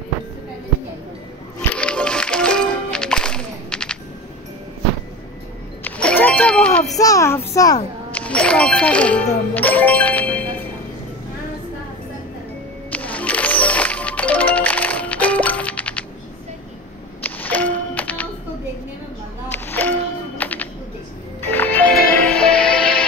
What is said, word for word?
अच्छा अच्छा वो हफ्सा हफ्सा इसको हफ्सा कर देते हम लोग। उसको देखने में मजा आता है।